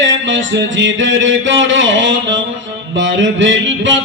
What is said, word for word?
মসজিদের গড়ন মার্বেল